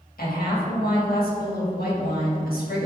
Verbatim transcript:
a half a wine glass full of white wine, a sprig